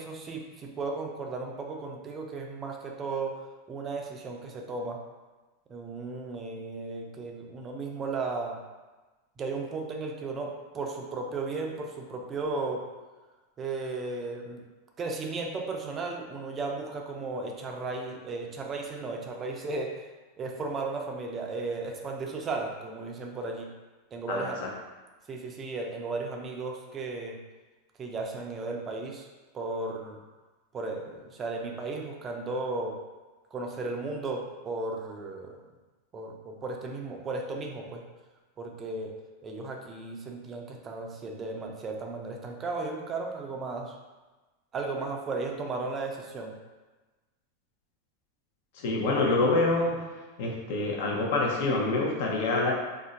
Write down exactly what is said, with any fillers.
Eso sí, sí puedo concordar un poco contigo que es más que todo una decisión que se toma, un, eh, que uno mismo la... que hay un punto en el que uno, por su propio bien, por su propio eh, crecimiento personal, uno ya busca como echar raíz, eh, echar raíces, no, echar raíces es formar una familia, eh, expandir sus alas, como dicen por allí. Tengo varios, Ah, am- exacto. sí, sí, sí, eh, tengo varios amigos que, que ya se han ido del país por, por, eh, o sea, de mi país buscando conocer el mundo por, por, por por este mismo, por esto mismo, pues, porque ellos aquí sentían que estaban cier- de man- cierta manera estancados y buscaron algo más, algo más afuera. Ellos tomaron la decisión. Sí, bueno, yo lo veo este, algo parecido. A mí me gustaría